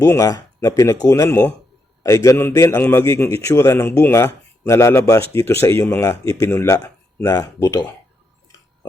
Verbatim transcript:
bunga na pinagkunan mo, ay ganun din ang magiging itsura ng bunga na lalabas dito sa iyong mga ipinunla na buto.